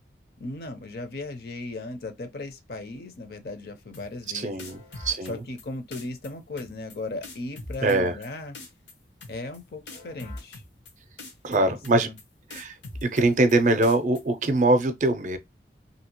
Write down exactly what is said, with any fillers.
Não, eu já viajei antes, até para esse país, na verdade já fui várias vezes. Sim, Só sim. que como turista é uma coisa, né? Agora ir para É, morar é um pouco diferente. claro. Mas Nossa. eu queria entender melhor o o que move o teu medo.